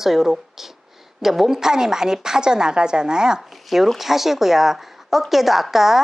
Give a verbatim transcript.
요렇게. 그러니까 몸판이 많이 파져나가잖아요. 요렇게 하시고요. 어깨도 아까